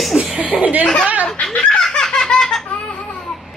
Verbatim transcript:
Didn't come.